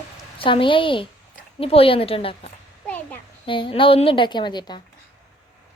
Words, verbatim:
സമയമായേ, നീ പോയി വന്നിട്ടുണ്ടാക്കാം. ഏ എന്നാ ഒന്നും ഉണ്ടാക്കിയാൽ മതി കേട്ടാ.